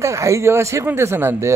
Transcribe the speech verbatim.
딱 아이디어가 세 군데서 난대.